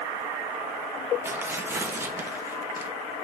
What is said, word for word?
(no speech)